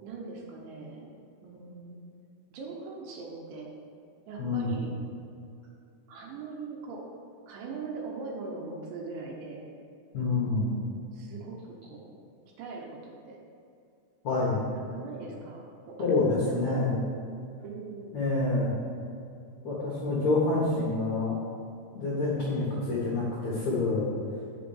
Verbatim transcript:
なんですかね、うーん、上半身ってやっうん。ぱり、あんまりこう、買い物で重いものを持つぐらいで、うーん。すごくこう、鍛えることってはい。なくないですか？こう歩そうですくのも。ね。うーえん。え、私も上半身が全然筋肉ついてなくてすぐ